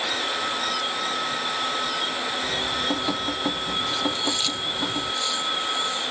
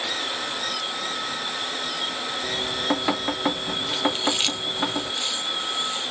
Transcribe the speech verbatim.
(no speech)